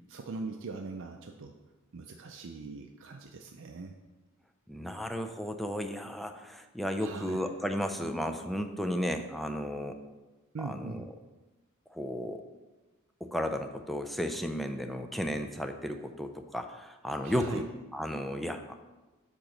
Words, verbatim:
そこの見極めがちょっと難しい感じですね。なるほど。いや、いや、よくはい。わかります。まあ、本当にね、あのうんうあん。の、こう、お体のこと、精神面での懸念されてることとか、あの、よく、はい。あの、いや